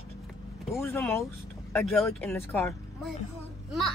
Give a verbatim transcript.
Who's the most angelic in this car? My car. My